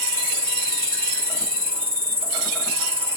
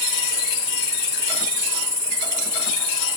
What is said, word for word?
(no speech)